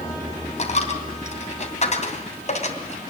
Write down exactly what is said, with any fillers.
(no speech)